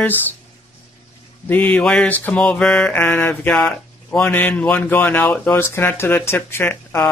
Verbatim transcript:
The wires come over and I've got one in, one going out. Those connect to the tip tra uh,